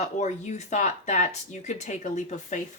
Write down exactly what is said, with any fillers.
or you thought that you could take a leap of faith